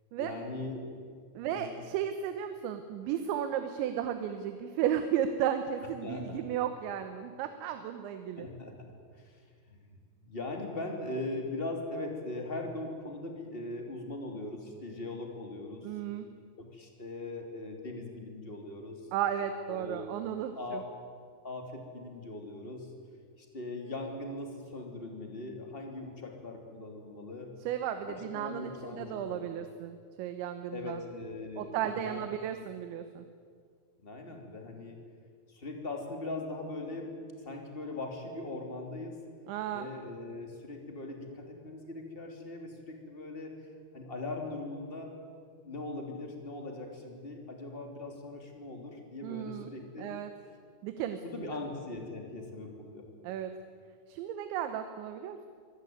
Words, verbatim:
Ve ve şeyi seviyor musun? Bir sonra bir şey daha gelecek. Bir felaketten kesin He bilgim he. yok yani bununla ilgili. Yani, ben, eee, biraz evet, eee, her böyle konuda bir, eee, uzman oluyoruz. İşte, jeolog oluyoruz. Hımm. Yok, işte, eee, deniz bilimci oluyoruz. A, evet, doğru. Eee, Onu a unutmuşum. afet bilimci oluyoruz. İşte, yangın nasıl söndürülmeli, hangi uçaklar kullanılmalı, Şey var, bir de işte, binanın ondan içinde de sonracığıma olabilirsin, şey, Evet, yangında. eee, Otelde hani yanabilirsin biliyorsun. Aynen ve, hani, sürekli aslında biraz daha böyle sanki böyle vahşi bir ormandayız A! ve, eee, sürekli böyle dikkat etmemiz gerekiyor her şeye ve sürekli böyle, hani, alarm durumunda ne olabilir, ne olacak şimdi, acaba biraz sonra şu mu olur diye böyle Hımm, sürekli evet. Diken Bu da bir üstündesin. anksiyeteye sebep oluyor. Evet. Şimdi ne geldi aklıma biliyor musun?